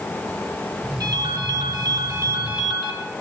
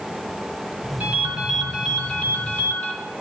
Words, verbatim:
(no speech)